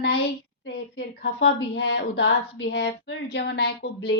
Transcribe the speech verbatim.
Gemini से फिर खफ़ा भी है, उदास भी है, फिर जेमिनी को ब्लेम